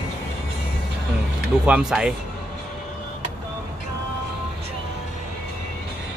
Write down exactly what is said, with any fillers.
ดูความใส